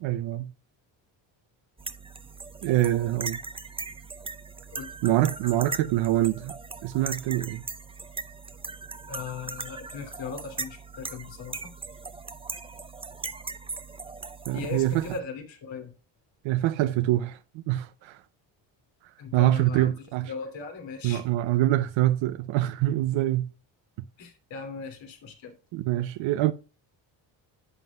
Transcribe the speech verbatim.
ايوه. إيه معركة معركة نهاوند اسمها التاني ايه؟ آه، اديني اختيارات عشان مش فاكر بصراحة. هي هي اسم فتح كده غريب شوية. هي فتح الفتوح. انت ما اعرفش كنت ما اجيب عنديش معرفش. اختيارات يعني، ما ماشي. ما اجيب لك اختيارات. ازاي؟ يا عم ماشي، مش مشكلة. ماشي. ايه